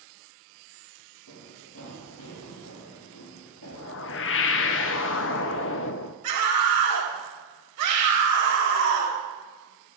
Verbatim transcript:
(no speech)